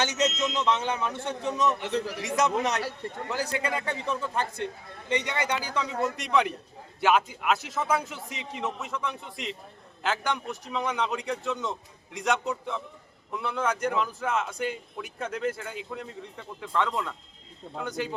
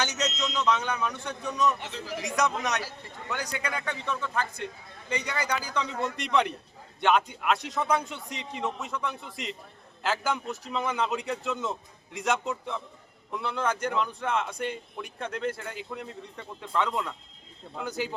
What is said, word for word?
বাঙালিদের জন্য, বাংলার মানুষের জন্য রিজার্ভ নাই, ফলে সেখানে একটা বিতর্ক থাকছে। এই জায়গায় দাঁড়িয়ে তো আমি বলতেই পারি যে আশি শতাংশ সিট কি নব্বই শতাংশ সিট একদম পশ্চিমবাংলার নাগরিকের জন্য রিজার্ভ করতে হবে। অন্যান্য রাজ্যের মানুষরা আসে পরীক্ষা দেবে, সেটা এখনই আমি বিরোধিতা করতে পারবো না, কারণ সেই